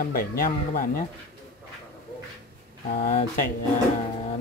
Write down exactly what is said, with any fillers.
bảy mươi lăm các bạn nhé. À, chạy à,